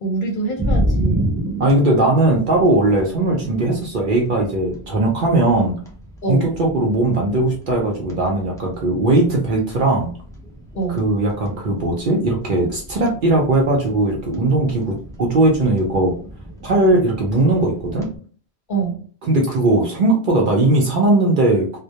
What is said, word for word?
어, 우리도 해줘야지. 아니, 근데 나는 따로 원래 선물 준비했었어. A가 이제 전역하면 어, 본격적으로 몸 만들고 싶다 해가지고 나는 약간 그 웨이트 벨트랑 어, 그 약간 그 뭐지? 이렇게 스트랩이라고 해가지고 이렇게 운동기구 보조해주는 이거 팔 이렇게 묶는 거 있거든? 어. 근데 그거 생각보다 나 이미 사놨는데 그-